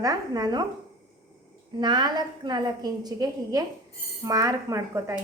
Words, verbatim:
ನಾನು ನಾಲ್ಕು ನಾಲ್ಕು ಇಂಚಿಗೆ ಹೀಗೆ ಮಾರ್ಕ್ ಮಾಡ್ಕೋತಾ